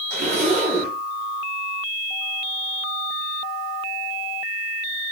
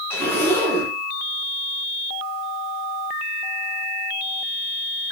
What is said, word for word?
(no speech)